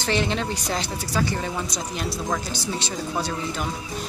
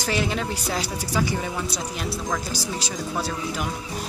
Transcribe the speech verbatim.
Failing in every set. That's exactly what I wanted at the end of the work. I just make sure the quads are really done.